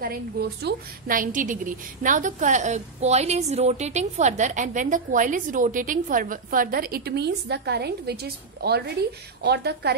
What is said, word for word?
current goes to ninety degree. Now the uh, coil is rotating further, and when the coil is rotating further, it means the current which is already or the current